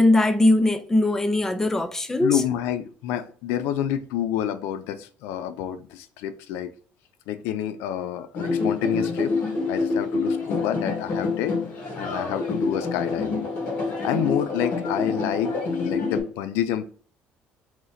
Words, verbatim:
And that, do you ne- know any other Look, options? my my there was only two goal about this uh, about this trips like like any uh like spontaneous trip. I just have to do scuba that I have did, and I have to do a skydiving. I'm more like I like like the bungee jump